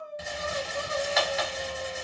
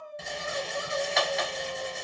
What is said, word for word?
(no speech)